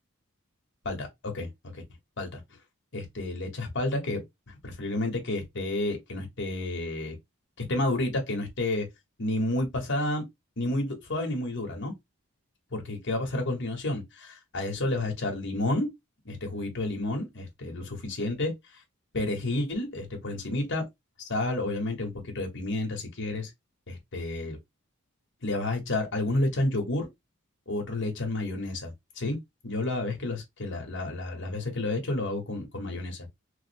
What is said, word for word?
Palta, ok, ok, palta. Este, le echas palta que preferiblemente que esté, que no esté, que esté madurita, que no esté ni muy pasada, ni muy du- suave, ni muy dura, ¿no? Porque ¿qué va a pasar a continuación? A eso le vas a echar limón, este juguito de limón, este, lo suficiente, perejil, este, por encimita, sal, obviamente un poquito de pimienta si quieres, este, le vas a echar, algunos le echan yogur, otros le echan mayonesa, ¿sí? Yo la vez que, los, que la, la- la- las veces que lo he hecho lo hago con, con mayonesa.